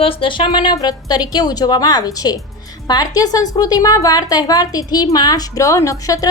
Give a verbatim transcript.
દિવસ દશામાના વ્રત તરીકે ઉજવવામાં આવે છે. ભારતીય સંસ્કૃતિમાં વાર, તહેવાર, તિથિ, માસ, ગ્રહ, નક્ષત્ર